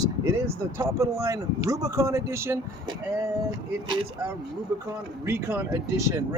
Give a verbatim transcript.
It is the top of the line Rubicon edition, and it is a Rubicon Recon edition.